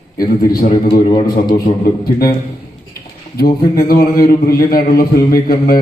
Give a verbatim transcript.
എന്ന് തിരിച്ചറിയുന്നത് ഒരുപാട് സന്തോഷമുണ്ട്. പിന്നെ ജോഫിൻ എന്ന് പറഞ്ഞ ഒരു ബ്രില്യൻ്റ് ആയിട്ടുള്ള ഫിലിം മേക്കറിന്റെ